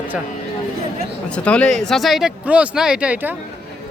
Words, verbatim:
আচ্ছা আচ্ছা, তাহলে চাচা এটা ক্রস না? এটা এটা